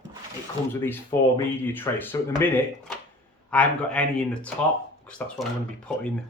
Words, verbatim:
it comes with these four media trays. So at the minute, I haven't got any in the top because that's what I'm going to be putting